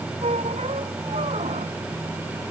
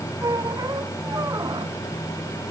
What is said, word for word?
(no speech)